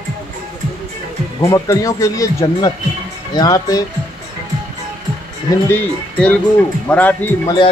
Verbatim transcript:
घुमक्कड़ियों के लिए जन्नत। यहाँ पे हिंदी, तेलुगु, मराठी, मलयालम